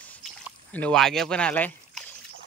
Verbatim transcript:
आणि वाघ्या पण आलाय.